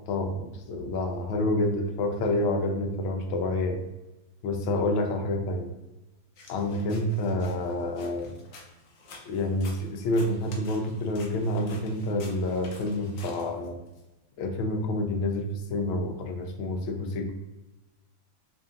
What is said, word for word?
اه بس ده حلو جدا، اتفرجت عليه وعجبني بطريقة مش طبيعية. بس هقول لك على حاجة تانية. عندك انت آه، يعني سي- سيبك من حتة برضه كده كده، عندك انت الفيلم بتاع الفيلم الكوميدي اللي نازل في السينما مؤخرا اسمه سيكو سيكو.